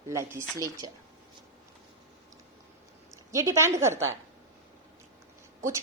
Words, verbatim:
Legislature. ये depend करता है, कुछ